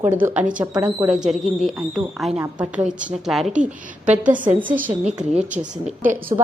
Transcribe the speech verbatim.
కూడదు అని చెప్పడం కూడా జరిగింది అంటూ ఆయన అప్పట్లో ఇచ్చిన క్లారిటీ పెద్ద సెన్సేషన్ని క్రియేట్ చేసింది. అంటే